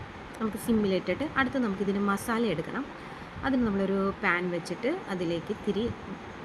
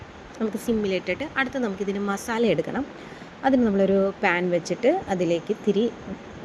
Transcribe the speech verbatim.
നമുക്ക് സിമ്മിലിട്ടിട്ട് അടുത്ത് നമുക്കിതിന് മസാല എടുക്കണം. അതിന് നമ്മളൊരു പാൻ വെച്ചിട്ട് അതിലേക്ക് ഇത്തിരി